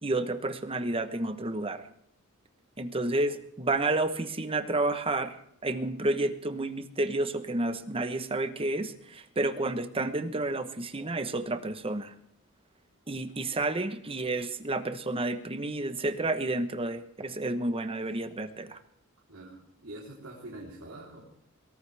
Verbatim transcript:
y otra personalidad en otro lugar. Entonces van a la oficina a trabajar en un proyecto muy misterioso que nadie sabe qué es, pero cuando están dentro de la oficina es otra persona. Y, y salen y es la persona deprimida, etcétera, y dentro de... Es, es muy buena, deberías vértela. Bueno, ¿y eso está finalizada?